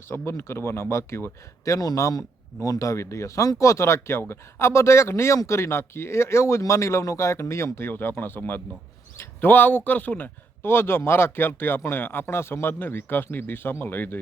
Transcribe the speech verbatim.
સંબંધ કરવાના બાકી હોય તેનું નામ નોંધાવી દઈએ, સંકોચ રાખ્યા વગર. આ બધા એક નિયમ કરી નાખીએ, એવું જ માની લેવાનું કે આ એક નિયમ થયો છે આપણા સમાજનો. જો આવું કરશું ને તો જ મારા ખ્યાલથી આપણે આપણા સમાજને વિકાસની દિશામાં લઈ જઈએ.